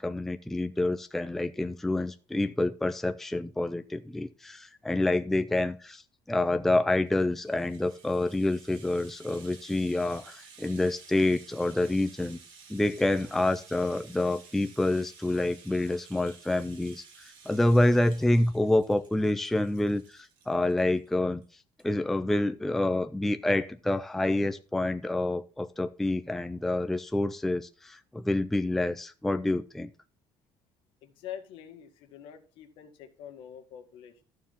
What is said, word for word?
community leaders can like influence people perception positively, and like they can uh, the idols and the uh, real figures uh, which we are in the states or the region, they can ask the the peoples to like build a small families. Otherwise I think overpopulation will uh, like uh, is, uh, will uh, be at the highest point of, of the peak, and the resources will be less. What do you think? Exactly, if you do not keep and check on overpopulation.